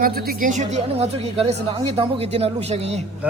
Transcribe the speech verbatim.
Ngatu ti genshu ti ane ngatu ki kare sina angi dambu ki tina lu shagin